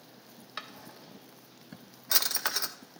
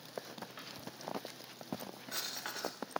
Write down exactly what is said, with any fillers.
(no speech)